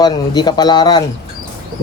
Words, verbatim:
Hindi kapalaran.